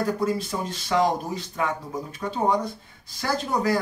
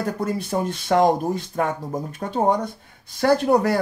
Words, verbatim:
por emissão de saldo ou extrato no banco de vinte e quatro horas, sete reais e noventa centavos